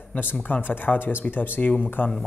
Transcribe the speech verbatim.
نفس مكان فتحات يو اس بي تايب سي ومكان